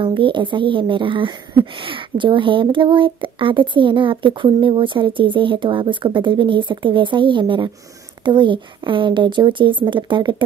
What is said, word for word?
आऊँगी, ऐसा ही है मेरा हाँ जो है, मतलब वो एक आदत सी है ना, आपके खून में वो सारी चीज़ें हैं तो आप उसको बदल भी नहीं सकते, वैसा ही है मेरा। तो वही एंड जो चीज़ मतलब टारगेट